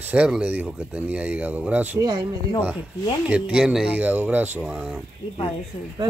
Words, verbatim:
Ser le dijo que tenía hígado graso. Sí, ahí me dijo. No, que tiene, que hígado, tiene hígado graso. Ah, y padece.